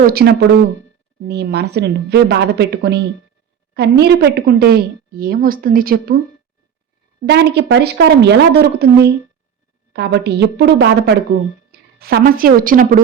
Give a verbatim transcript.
వచ్చినప్పుడు నీ మనసును నువ్వే బాధ పెట్టుకుని కన్నీరు పెట్టుకుంటే ఏమొస్తుంది చెప్పు? దానికి పరిష్కారం ఎలా దొరుకుతుంది? కాబట్టి ఎప్పుడూ బాధపడకు. సమస్య వచ్చినప్పుడు